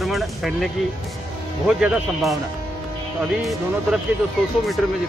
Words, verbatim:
संक्रमण फैलने की बहुत ज़्यादा संभावना है। तो अभी दोनों तरफ के जो सौ सौ मीटर में